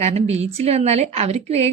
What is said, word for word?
കാരണം ബീച്ചിൽ വന്നാൽ അവർക്ക് വേഗം